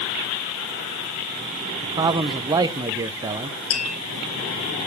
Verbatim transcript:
Problems of life, my dear fellow.